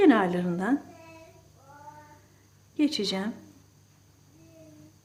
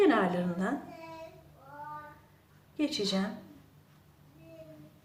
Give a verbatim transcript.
kenarlarından geçeceğim.